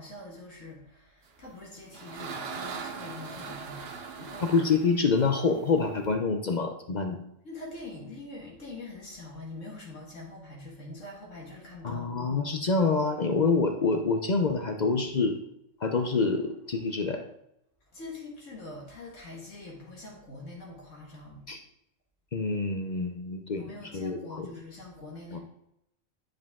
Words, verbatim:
搞笑的就是它不是阶梯制的，它不是阶梯制的，那后后排排观众怎么怎么办呢？因为它电影电影院电影院很小啊，你没有什么前后排之分，你坐在后排就是看不到。啊，是这样啊，因为我我我见过的还都是还都是阶梯制的。阶梯制的，它的台阶也不会像国内那么夸张。嗯，对，有没有说的见过，就有道理。是像国内那